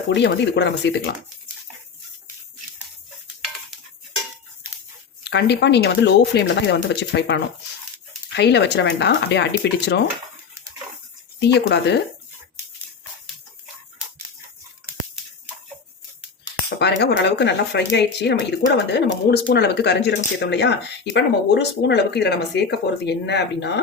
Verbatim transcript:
பொடியை வந்து இது கூட நம்ம சேர்த்துக்கலாம். கண்டிப்பாக நீங்கள் வந்து லோ ஃப்ளேமில் தான் இதை வந்து வச்சு ஃப்ரை பண்ணணும். ஹையில் வச்சிட வேண்டாம், அப்படியே அடி பிடிச்சிரும், தீயக்கூடாது. இப்போ பாருங்கள் ஓரளவுக்கு நல்லா ஃப்ரை ஆயிடுச்சு. நம்ம இது கூட வந்து நம்ம மூணு ஸ்பூன் அளவுக்கு கரிஞ்சீரகம் சேர்த்தோம் இல்லையா, இப்போ நம்ம ஒரு ஸ்பூன் அளவுக்கு இதில் நம்ம சேர்க்க போகிறது என்ன அப்படின்னா